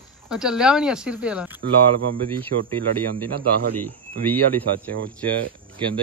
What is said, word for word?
ਉਹ ਚੱਲਿਆ ਵੀ ਨਹੀਂ अस्सी रुपए वाला। लाल बंब दी छोटी लड़ी आंदी ना दस वाली बीस वाली सच उस च कहंदे